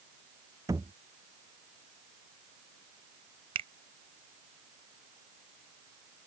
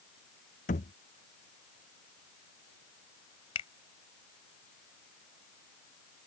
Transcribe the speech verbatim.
(no speech)